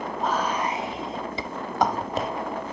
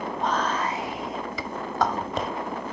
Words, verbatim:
wide open.